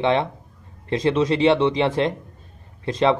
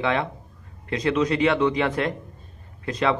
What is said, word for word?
आया, फिर से दो से दिया, दो तिया छः, फिर से आपको